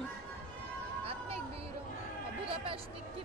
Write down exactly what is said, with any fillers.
Hát még bírom. A budapesti